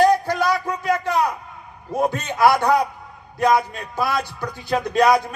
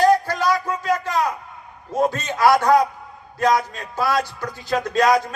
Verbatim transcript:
एक लाख रुपए का, वो भी आधा ब्याज में, पांच प्रतिशत ब्याज में।